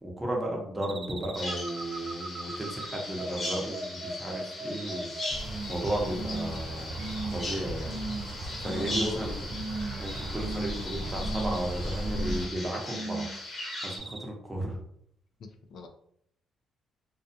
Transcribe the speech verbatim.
وكورة بقى بضرب بقى وتمسك أكل تغرقه ومش عارف إيه، الموضوع بيبقى فظيع يعني. فريقين مثلا ممكن كل فريق يكون بتاع سبعة ولا تمانية بي- بيدعكوا في بعض عشان خاطر الكورة. لا